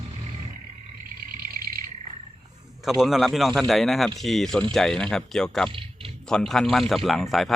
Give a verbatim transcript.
ครับผมสำหรับพี่น้องท่านใดนะครับที่สนใจนะครับเกี่ยวกับถอนพันธุ์มันสับหลังสายพันธุ์